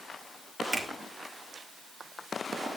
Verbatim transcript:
(no speech)